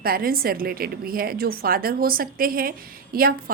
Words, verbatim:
parents से related भी है, जो फादर हो सकते हैं या